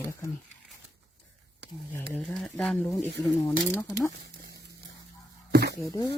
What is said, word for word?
แล้วค่ะนี่ใหญ่เลยด้านนู้นอีกหน่อนึงเนาะค่ะเนาะเดี๋ยวเด้อ